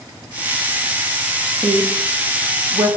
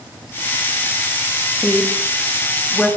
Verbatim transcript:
It was